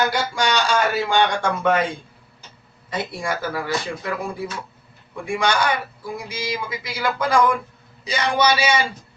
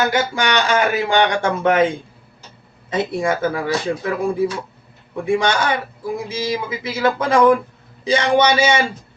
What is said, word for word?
hanggat maaari mga katambay, ay ingatan ng relasyon. Pero kung di mo, kung di maaari, kung hindi mapipigil ang panahon, iyang wa na yan.